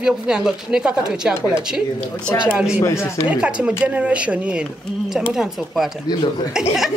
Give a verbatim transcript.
Yokuvuga ne kakati okyakola ki okyalima ne kati mu generation yeno temutanza okwata